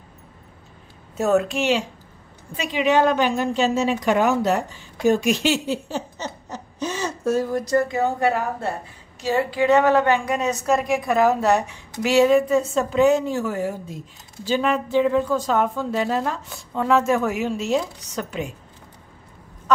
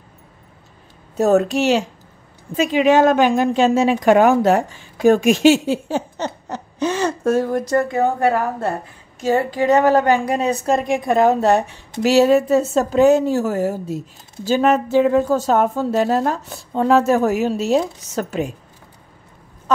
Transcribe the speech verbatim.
ਤੇ ਹੋਰ ਕੀ ਹੈ ਤੇ ਕੀੜਿਆਂ ਵਾਲਾ ਬੈਂਗਣ ਕਹਿੰਦੇ ਨੇ ਖਰਾ ਹੁੰਦਾ ਕਿਉਂਕਿ ਤੁਸੀਂ ਪੁੱਛੋ ਕਿਉਂ ਖਰਾ ਹੁੰਦਾ ਕਿ ਕੀੜਿਆਂ ਵਾਲਾ ਬੈਂਗਣ ਇਸ ਕਰਕੇ ਖਰਾ ਹੁੰਦਾ ਵੀ ਇਹਦੇ ਤੇ ਸਪਰੇਅ ਨਹੀਂ ਹੋਏ ਹੁੰਦੀ ਜਿਨ੍ਹਾਂ ਜਿਹੜੇ ਬਿਲਕੁਲ ਸਾਫ਼ ਹੁੰਦੇ ਨੇ ਨਾ ਉਹਨਾਂ ਤੇ ਹੋਈ ਹੁੰਦੀ ਹੈ ਸਪਰੇਅ